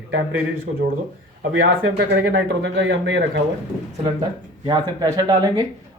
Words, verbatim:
Temporary इसको जोड़ दो। अब यहाँ से हम क्या करेंगे, नाइट्रोजन का ये हमने ये रखा हुआ है सिलेंडर, यहाँ से प्रेशर डालेंगे